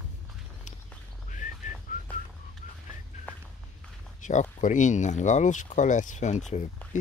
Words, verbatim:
És akkor innen laluska lesz fönt.